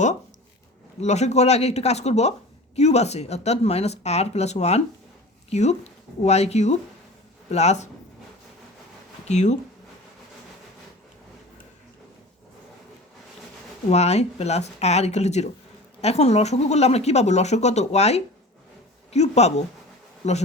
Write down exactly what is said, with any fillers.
লসাগু করার আগে একটা কাজ করব, কিউব আছে অর্থাৎ minus R plus one cube Y cube plus cube Y plus R equal to zero. এখন লসাগু করলে আমরা কী পাবো? লসাগু কত? ওয়াই কিউব পাবো।